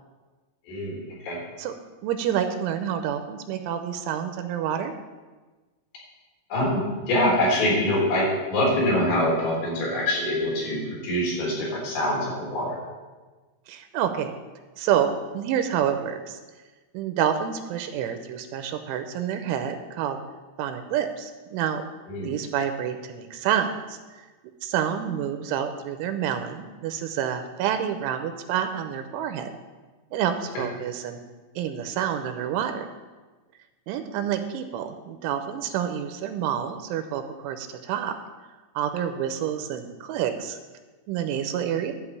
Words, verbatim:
So, would you like to learn how dolphins make all these sounds underwater? Um, yeah, actually, you know, I'd love to know how dolphins are actually able to produce those different sounds underwater. Okay, so here's how it works. Mm, Dolphins push air through special parts in their head called phonic lips. Now, Mm, these vibrate to make sounds. Sound moves out through their melon. This is a fatty, rounded spot on their forehead. It helps okay. focus and aim the sound underwater. And unlike people, dolphins don't use their mouths or vocal cords to talk. All their whistles and clicks from the nasal area